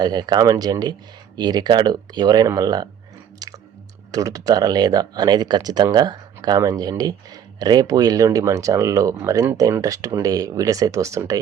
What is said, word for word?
అది కామెంట్ చేయండి. ఈ రికార్డు ఎవరైనా మళ్ళా తుడుపుతారా లేదా అనేది ఖచ్చితంగా కామెంట్ చేయండి. రేపు ఎల్లుండి మన ఛానల్లో మరింత ఇంట్రెస్ట్ ఉండే వీడియోస్ అయితే వస్తుంటాయి.